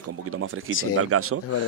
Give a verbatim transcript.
un poquito más fresquito, sí, en tal caso.